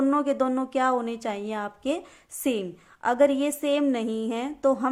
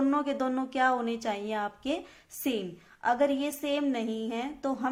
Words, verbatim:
दोनों के दोनों क्या होने चाहिए आपके सेम। अगर ये सेम नहीं है तो हम